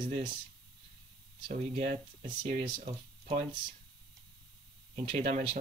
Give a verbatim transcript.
this. So you get a series of points in three-dimensional